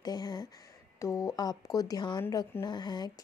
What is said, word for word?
हैं तो आपको ध्यान रखना है